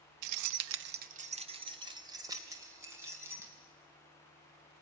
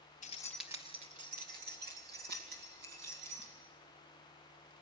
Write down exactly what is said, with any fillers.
(no speech)